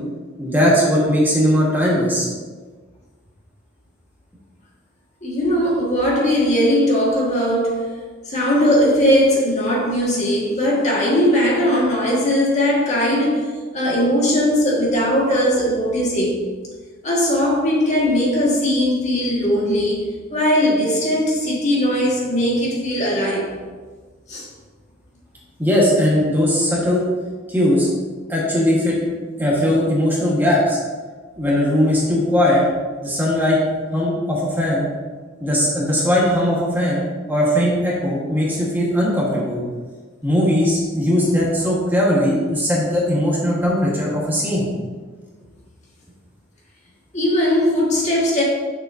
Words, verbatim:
That's what makes cinema timeless. You know what we really talk about? Sound effects, not music, but tiny background noises that guide uh, emotions without us noticing. A soft wind can make a scene feel lonely, while distant city noise make it feel alive. Yes, and those subtle cues actually fit uh, fill emotional gaps. When a room is too quiet, the sunlight hum of a fan, the, s- the slight hum of a fan, or a faint echo makes you feel uncomfortable. Movies use that so cleverly to set the emotional temperature of a scene. Even footsteps